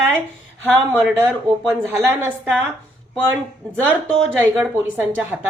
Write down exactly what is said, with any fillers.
काय हा murder open झाला नसता, पण जर तो जयगड पोलिसांच्या हातात